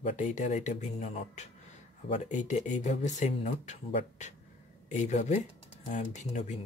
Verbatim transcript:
But এইটার এইটা ভিন্ন নোট, আবার এইটা এইভাবে সেম নোট বাট এইভাবে ভিন্ন ভিন্ন।